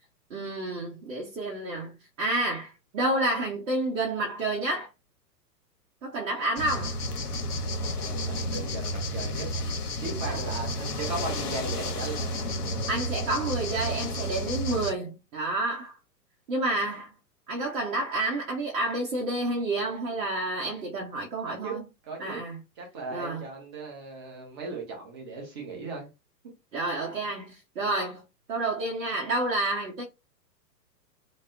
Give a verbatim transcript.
uhm, để xem nào. À, đâu là hành tinh gần mặt trời nhất? Có cần đáp án không? Anh sẽ có mười giây, em sẽ đến đến mười. Đó. Nhưng mà anh có cần đáp án A, B, C, D hay gì không? Hay là em chỉ cần hỏi câu hỏi thôi? Có chứ. À. Chắc là rồi. Em cho anh uh, mấy lựa chọn đi để anh suy nghĩ thôi. Rồi, ok anh. Rồi, câu đầu tiên nha. Đâu là hành tinh